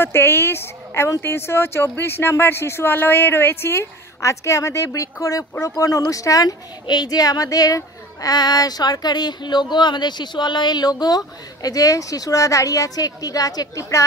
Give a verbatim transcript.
তেইশ এবং তিনশো চব্বিশ নাম্বার শিশু আলয়ে রয়েছি। আজকে আমাদের বৃক্ষরোপণ অনুষ্ঠান। এই যে আমাদের সরকারি লোগো, আমাদের শিশু আলয়ের লোগো, এই যে শিশুরা দাঁড়িয়ে আছে, একটি গাছ একটি প্রাণ।